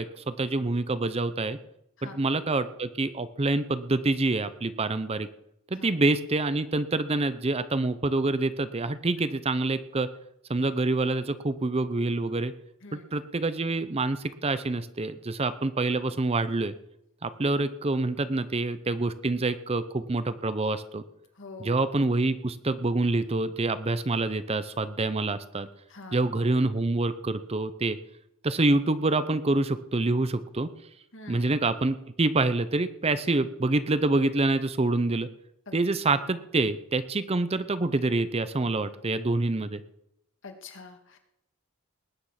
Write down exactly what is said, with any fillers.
एक स्वतःची भूमिका बजावत आहेत. बट हां. मला काय वाटतं, की ऑफलाईन पद्धती जी आहे आपली पारंपरिक, तर ती हां. बेस्ट आहे आणि तंत्रज्ञानात जे आता मोफत वगैरे देतात आहे, हां, ठीक आहे ते चांगलं एक अ, समजा गरीबाला त्याचा खूप उपयोग होईल वगैरे. बट हं. प्रत्येकाची मानसिकता अशी नसते. जसं आपण पहिल्यापासून वाढलोय, आपल्यावर एक अ, म्हणतात ना, ते त्या गोष्टींचा एक अ, खूप मोठा प्रभाव असतो. जेव्हा हो. आपण वही पुस्तक बघून लिहितो, ते अभ्यास मला देतात, स्वाध्याय असतात. जेव्हा हां. घरी येऊन होमवर्क करतो ते. तसं YouTubeवर आपण करू शकतो, लिहू शकतो. म्हणजे हं. नाही का आपण किती पाहिलं तरी पॅसिव्ह बघितलं तर बघितलं, नाही तर सोडून दिलं. ते जे अगदी. सातत्य आहे, त्याची कमतरता कुठेतरी येते असं मला वाटतं या दोन्हींमध्ये. अच्छा.